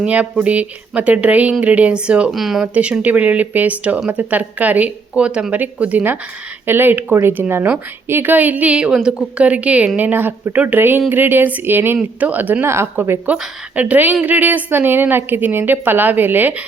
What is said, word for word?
ಧನಿಯಾ ಪುಡಿ ಮತ್ತು dry ingredients ಮತ್ತು ಶುಂಠಿ ಬೆಳ್ಳುಳ್ಳಿ ಪೇಸ್ಟು ಮತ್ತು ತರಕಾರಿ, ಕೊತ್ತಂಬರಿ, ಪುದೀನ ಎಲ್ಲ ಇಟ್ಕೊಂಡಿದ್ದೀನಿ ನಾನು. ಈಗ ಇಲ್ಲಿ ಒಂದು ಕುಕ್ಕರ್ಗೆ ಎಣ್ಣೆನ ಹಾಕಿಬಿಟ್ಟು ಡ್ರೈ ಇಂಗ್ರೀಡಿಯೆಂಟ್ಸ್ ಏನೇನಿತ್ತು ಅದನ್ನು ಹಾಕ್ಕೋಬೇಕು. ಡ್ರೈ ಇಂಗ್ರೀಡಿಯೆಂಟ್ಸ್ ನಾನು ಏನೇನು ಹಾಕಿದ್ದೀನಿ ಅಂದರೆ ಪಲಾವ್ ಎಲೆ,